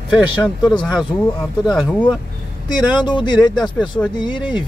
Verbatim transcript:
fechando todas as ruas, toda a rua, tirando o direito das pessoas de irem e